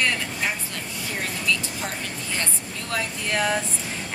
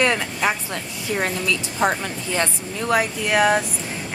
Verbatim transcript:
An excellent here in the meat department. He has some new ideas.